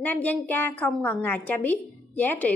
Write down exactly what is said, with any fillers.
Nam danh ca không ngần ngại cho biết giá trị